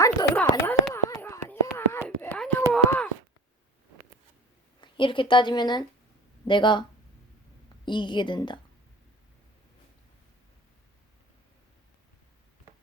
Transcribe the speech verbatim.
이렇게 따지면은 내가 이기게 된다.